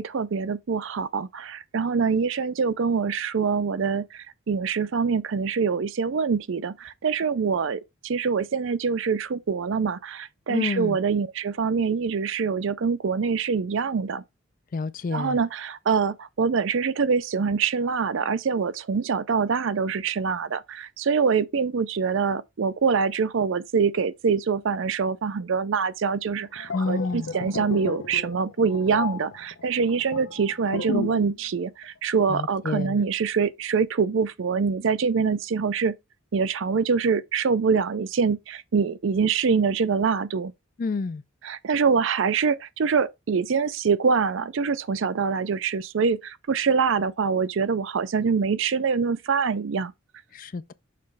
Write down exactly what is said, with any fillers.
特别地不好。然后呢，医生就跟我说我的饮食方面可能是有一些问题的。但是我其实我现在就是出国了嘛，但是我嗯。的饮食方面一直是我觉得跟国内是一样的。了解。然后呢，呃，我本身是特别喜欢吃辣的，而且我从小到大都是吃辣的。所以我也并不觉得我过来之后，我自己给自己做饭的时候放很多辣椒，就是和之前哦。相比有什么不一样的。但是医生就提出来这个问题，说，了呃，可能解。你是水水土不服，你在这边的气候是你的肠胃就是受不了，你现你已经适应了这个辣度。嗯。但是我还是就是已经习惯了，就是从小到大就吃，所以不吃辣的话，我觉得我好像就没吃那顿饭一样。是的。